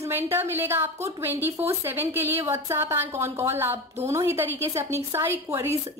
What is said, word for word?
Mentor मिलेगा आपको twenty four seven के लिए। व्हाट्सएप एंड ऑन कॉल आप दोनों ही तरीके से अपनी सारी क्वेरीज